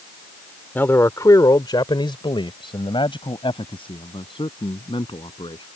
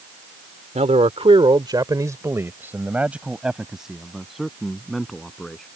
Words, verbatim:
Now there are queer old Japanese beliefs in the magical efficacy of a certain mental operation.